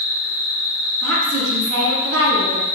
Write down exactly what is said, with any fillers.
Perhaps you can say the Bible.